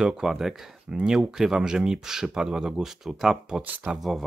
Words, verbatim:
okładek. Nie ukrywam, że mi przypadła do gustu ta podstawowa